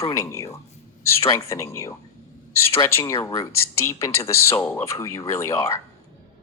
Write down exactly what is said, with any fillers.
pruning you, strengthening you, stretching your roots deep into the soul of who you really are.